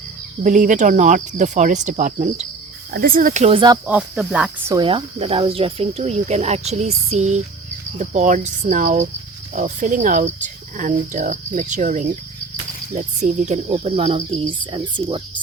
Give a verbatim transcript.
believe it or not, the forest department. Uh, this is a close-up of the black soya that I was referring to. You can actually see the pods now uh, filling out and uh, maturing. Let's see if we can open one of these and see what